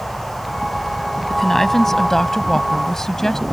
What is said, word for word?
The connivance of Doctor Walker was suggested.